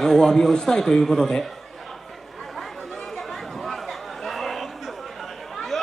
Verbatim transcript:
お詫びをしたいということで。